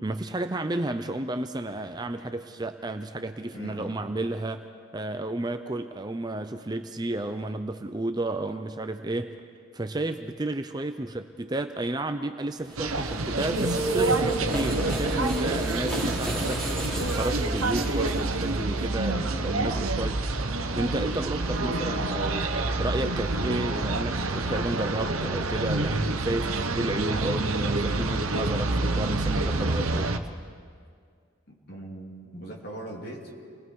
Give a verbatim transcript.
ما فيش حاجات هعملها، مش هقوم بقى مثلا اعمل حاجه في الشقه، مفيش حاجه هتيجي في دماغي اقوم اعملها. آه، اقوم اكل، اقوم اشوف لبسي، اقوم انضف الاوضه، اقوم مش عارف ايه. فشايف بتلغي شويه مشتتات، اي نعم بيبقى لسه في شويه مشتتات بس بتلغي حاجات كتير. فشايف ان ده ماشي مثلا خلاص بالليل برضه بتنزل كده الناس شويه. انت ايه تجربتك مثلا او رايك كان ايه؟ انا كنت تقريبا جربت او كده، يعني شايف ايه العيوب او ايه في وجهه نظرك في حوار مثلا المذاكره بره البيت؟ مذاكرة ورا البيت